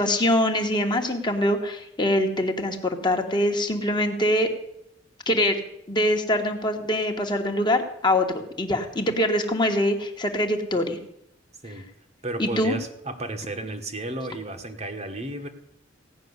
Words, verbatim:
y demás. En cambio, el teletransportarte es simplemente querer de estar de, un pas- de pasar de un lugar a otro y ya, y te pierdes como ese, esa trayectoria. Sí, pero ¿Y tú? podrías aparecer en el cielo y vas en caída libre.